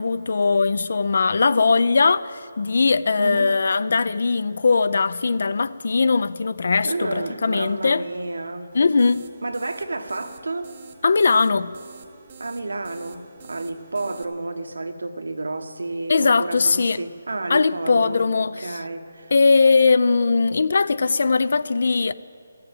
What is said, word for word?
avuto insomma la voglia di eh, andare lì in coda fin dal mattino, mattino presto Ah, mamma praticamente. mia. Mhm. Ma dov'è che l'ha fatto? A Milano. A Milano, all'ippodromo, di solito quelli grossi Esatto, corrono, sì, sì. Ah, all'ippodromo, all'ippodromo. ok. E mm, in pratica siamo arrivati lì